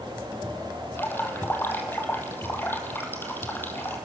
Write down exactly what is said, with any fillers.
(no speech)